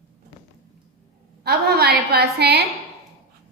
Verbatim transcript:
अब हमारे पास है